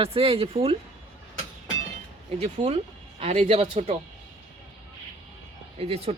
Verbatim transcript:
আছে এই যে ফুল, এই যে ফুল, আর এই যে আবার ছোট, এই যে ছোট